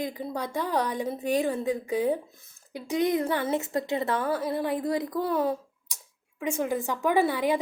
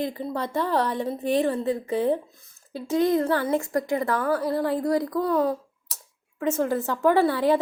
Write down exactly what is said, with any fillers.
இருக்குன்னு பார்த்தா அதில் வந்து வேர் வந்திருக்கு. லிட்ரலி இது வந்து அன்எக்ஸ்பெக்டட் தான். ஏன்னா நான் இது வரைக்கும் எப்படி சொல்கிறது, சப்போட்டா நிறையா